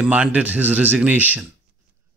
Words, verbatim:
demanded his resignation.